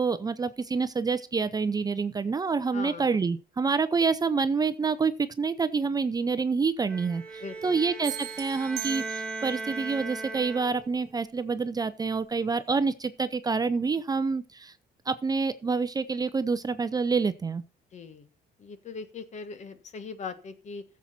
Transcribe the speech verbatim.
तो मतलब किसी ने सजेस्ट किया था इंजीनियरिंग करना और हमने हाँ, कर ली। हमारा कोई ऐसा मन में इतना कोई फिक्स नहीं था कि हमें इंजीनियरिंग ही करनी है। तो बिल्कुल। ये कह सकते हैं हम कि परिस्थिति की वजह से कई बार अपने फैसले बदल जाते हैं और कई बार अनिश्चितता के कारण भी हम अपने भविष्य के लिए कोई दूसरा फैसला ले लेते हैं। जी, ये तो देखिए ख़ैर अ, सही बात है कि